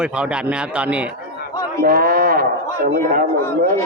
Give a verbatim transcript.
เผาดันนะครับตอนนี้